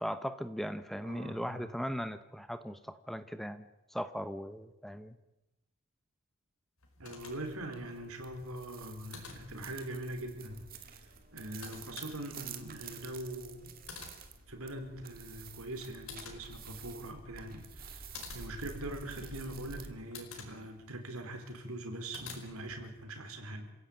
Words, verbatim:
فأعتقد يعني فاهمني الواحد يتمنى إن تكون حياته مستقبلا كده يعني سفر وفاهمني. آه، والله فعلا يعني ان شاء الله هتبقى حاجة جميلة جدا. آه، وخاصة آه، لو في بلد آه، كويسة يعني زي سنغافورة أو كده يعني. المشكلة في الدولة الخليجية ما بقولك إن هي بتبقى بتركز على حتة الفلوس وبس، ممكن المعيشة ما تكونش أحسن حاجة.